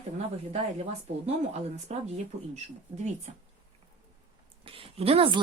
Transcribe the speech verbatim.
вона виглядає для вас по одному, але насправді є по-іншому. Дивіться. Людина